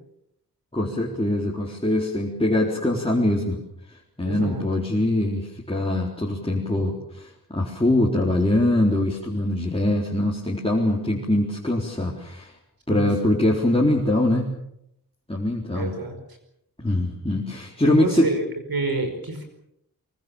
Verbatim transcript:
Com certeza, com certeza. Tem que pegar e descansar mesmo. É, não pode ficar todo o tempo a full, trabalhando ou estudando direto. Não, você tem que dar um tempinho de descansar. Pra, porque é fundamental, né? Fundamental. Exato. Uhum. E Geralmente você. você, é, que,